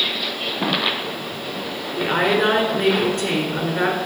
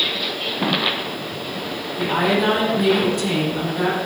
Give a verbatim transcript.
The iodine may contain, I'm not